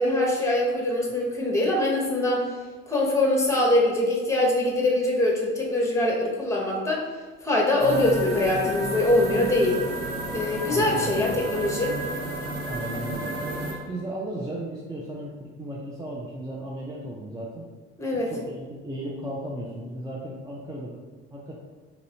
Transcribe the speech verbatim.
Her şeyi ayak uydurması mümkün değil ama en azından konforunu sağlayabilecek, ihtiyacını giderebilecek ölçüde teknolojik aletleri kullanmakta fayda oluyor tabii hayatımızda, olmuyor değil. Ee, güzel bir şey ya teknoloji. Aynen öyle. Biz de alırız canım. İstiyorsan kutu makinesi alalım. Şimdi sen ameliyat oldun zaten. Evet. Çok eğilip kalkamıyorsun. Bir de zaten Ankara'da, hakikaten